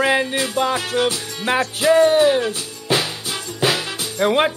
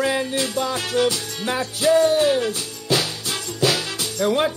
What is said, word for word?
brand new box of matches. And what